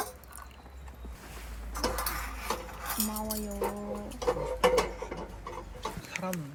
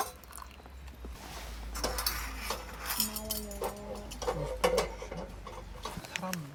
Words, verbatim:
고마워요. 사람